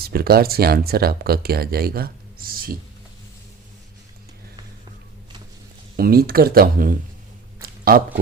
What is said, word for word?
इस प्रकार से आंसर आपका क्या आ जाएगा, सी। उम्मीद करता हूँ आपको